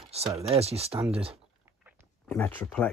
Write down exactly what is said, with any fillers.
So there's your standard Metroplex